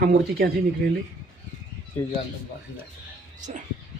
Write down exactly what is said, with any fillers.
આ મૂર્તિ ક્યાંથી નીકળેલી?